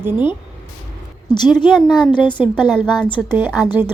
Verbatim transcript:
ಇದೀನಿ. ಜೀರಿಗೆ ಅನ್ನ ಅಂದರೆ ಸಿಂಪಲ್ ಅಲ್ವಾ ಅನಿಸುತ್ತೆ, ಆದರೆ